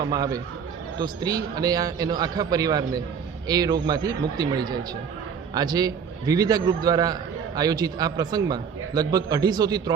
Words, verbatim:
આવે તો સ્ત્રી અને એનો આખા પરિવારને એ રોગમાંથી મુક્તિ મળી જાય છે. આજે વિવિધા ગ્રુપ દ્વારા આયોજિત આ પ્રસંગમાં લગભગ અઢીસોથી ત્રણ